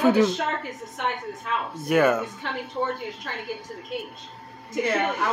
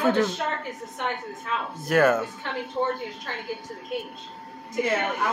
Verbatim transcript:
Oh, the shark is the size of this house. Yeah. It's coming towards you. It's trying to get into the cage. To yeah. kill you.